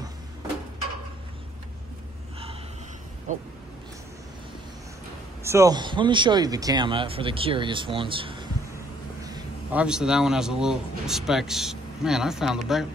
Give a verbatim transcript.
Oh. So let me show you the cam out for the curious ones. Obviously that one has a little specks. Man, I found the